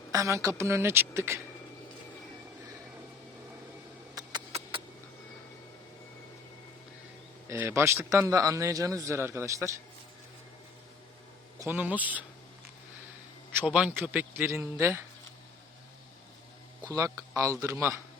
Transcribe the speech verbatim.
Hemen kapının önüne çıktık. Ee, başlıktan da anlayacağınız üzere arkadaşlar, konumuz çoban köpeklerinde kulak aldırma